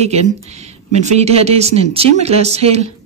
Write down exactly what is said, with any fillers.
igen. Men fordi det her det er sådan en timeglashæl,